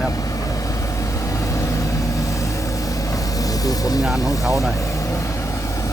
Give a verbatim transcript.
ครับดูผลงานของเขาหน่อย